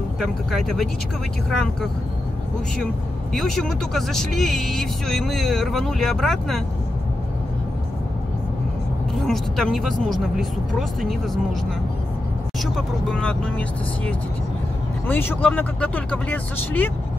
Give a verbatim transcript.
Там какая-то водичка в этих ранках. В общем, и в общем мы только зашли, и все, и мы рванули обратно. Потому что там невозможно в лесу, просто невозможно. Еще попробуем на одно место съездить. Мы еще, главное, когда только в лес зашли,